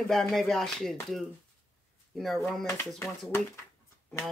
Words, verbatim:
about maybe I should do, you know, romances once a week.